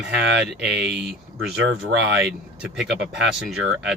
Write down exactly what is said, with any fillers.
had a reserved ride to pick up a passenger at